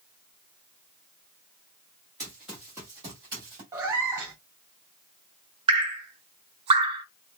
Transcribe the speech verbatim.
(no speech)